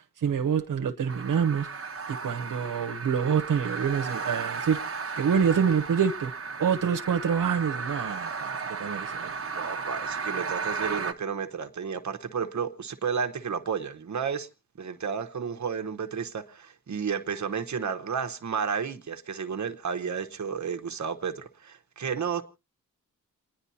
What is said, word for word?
Si me votan, lo terminamos. Y cuando lo votan, le volvemos a decir que bueno, ya terminó el proyecto. Otros cuatro años. No, no, parece que me tratas bien y no que no me traten. Y aparte, por ejemplo, usted puede la gente que lo apoya. Y una vez me senté a hablar con un joven, un petrista, y empezó a mencionar las maravillas que según él había hecho eh, Gustavo Petro. Que no,